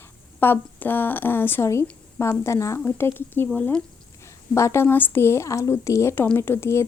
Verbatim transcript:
পাবদা সরি পাবদা না ওইটাকে কি বলে, বাটা মাছ দিয়ে আলু দিয়ে টমেটো দিয়ে